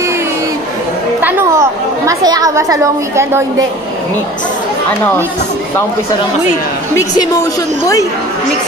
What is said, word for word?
Tanong ho, masaya ka ba sa long weekend o hindi? Mix. Ano? Mix. Paumpisa lang masaya. Uy, mix emotion boy. Mix